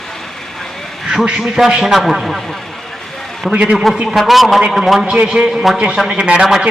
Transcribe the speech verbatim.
সুস্মিতা সেনাপতি, তুমি যদি উপস্থিত থাকো আমাদের একটু মঞ্চে এসে, মঞ্চের সামনে যে ম্যাডাম আছে